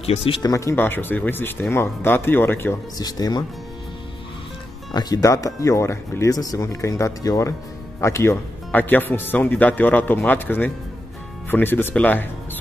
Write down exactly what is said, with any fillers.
Aqui o sistema aqui embaixo, ó. Vocês vão em sistema, ó, data e hora aqui, ó, sistema. Aqui, data e hora, beleza? Vocês vão clicar em data e hora. Aqui, ó, aqui a função de data e hora automáticas, né? Fornecidas pela